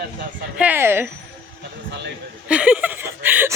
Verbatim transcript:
হ্যাঁ